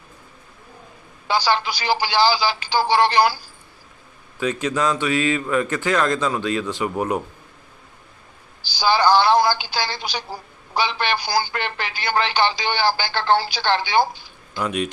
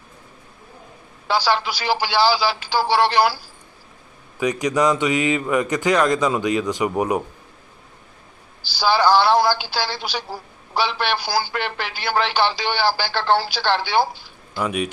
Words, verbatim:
ਤਾਂ ਸਰ ਤੁਸੀਂ ਉਹ ਪੰਜਾਹ ਹਜ਼ਾਰ ਕਿੱਥੋਂ ਕਰੋਗੇ ਹੁਣ? ਤੇ ਕਿੱਦਾਂ ਤੁਸੀਂ ਕਿੱਥੇ ਆ ਕੇ ਤੁਹਾਨੂੰ ਦਈਏ ਦੱਸੋ, ਬੋਲੋ ਸਰ। ਆਣਾ ਹੋਣਾ ਕਿੱਥੇ ਨਹੀਂ, ਤੁਸੀਂ ਗੂਗਲ ਪੇ, ਫੋਨ ਪੇ, ਪੇਟੀਐਮ ਰਾਹੀਂ ਕਰ ਦਿਓ ਜਾਂ ਬੈਂਕ ਅਕਾਊਂਟ 'ਚ ਕਰ ਦਿਓ। ਹਾਂਜੀ